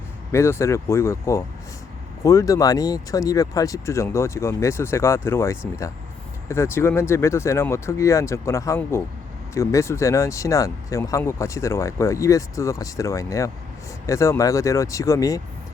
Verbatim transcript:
매도세를 보이고 있고, 골드만이 천이백팔십 주 정도 지금 매수세가 들어와 있습니다. 그래서 지금 현재 매도세는 뭐 특이한 증권은 한국, 지금 매수세는 신한, 지금 한국 같이 들어와 있고요. 이베스트도 같이 들어와 있네요. 그래서 말 그대로 지금이